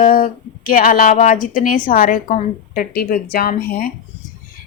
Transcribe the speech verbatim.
के अलावा जितने सारे कॉम्पिटिटिव एग्ज़ाम हैं